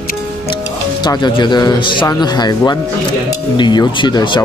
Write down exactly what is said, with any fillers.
大家觉得山海关旅游区的小